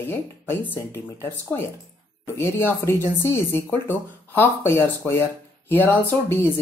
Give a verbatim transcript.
eight pi centimeter square. Area of region C is equal to half pi r square. Here also D is